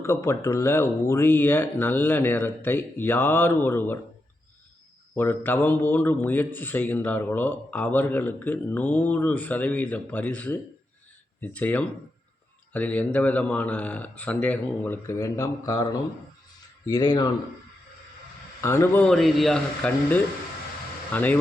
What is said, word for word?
கொடுக்கப்பட்டுள்ள உரிய நல்ல நேரத்தை யார் ஒருவர் ஒரு தவம் போன்று முயற்சி செய்கின்றார்களோ அவர்களுக்கு நூறு சதவீத பரிசு நிச்சயம். அதில் எந்த விதமான சந்தேகமும் உங்களுக்கு வேண்டாம். காரணம், இதை நான் அனுபவ ரீதியாக கண்டு அனைவரும்